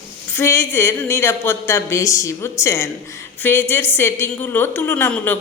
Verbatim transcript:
ফ্রিজের নিরাপত্তা বেশি, বুঝছেন। ফ্রিজের সেটিংগুলো তুলনামূলক